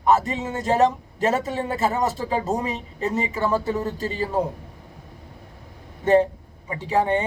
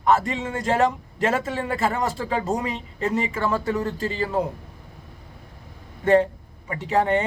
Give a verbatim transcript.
അതിൽ നിന്ന് ജലം, ജലത്തിൽ നിന്ന് ഖരവസ്തുക്കൾ, ഭൂമി എന്നീ ക്രമത്തിൽ ഉരുത്തിരിയുന്നു. ഇത് പഠിക്കാനേ